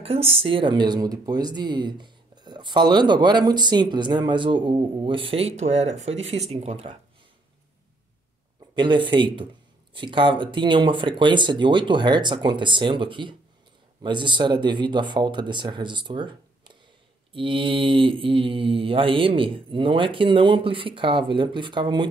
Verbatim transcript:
canseira mesmo, depois de... Falando agora é muito simples, né? Mas o, o, o efeito era, foi difícil de encontrar. Pelo efeito, ficava, tinha uma frequência de oito hertz acontecendo aqui, mas isso era devido à falta desse resistor. E, e a M não é que não amplificava, ele amplificava muito